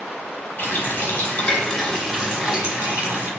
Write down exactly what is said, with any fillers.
(no speech)